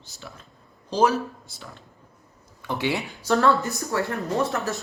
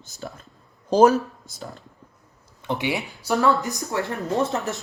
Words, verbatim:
star, whole star. Okay, so now this question most of the